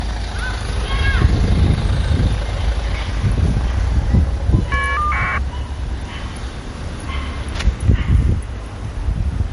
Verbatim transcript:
(no speech)